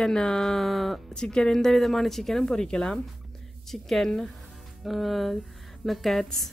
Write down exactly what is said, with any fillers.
Chicken எந்த விதமான சிக்கனும் பொரிக்கலாம். Chicken, nuggets,